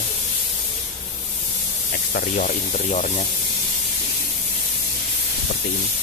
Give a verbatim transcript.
eksterior interiornya seperti ini.